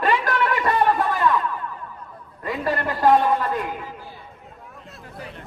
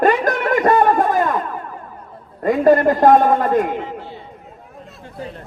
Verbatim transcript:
రెండు నిమిషాల సమయం రెండు నిమిషాలు ఉన్నది.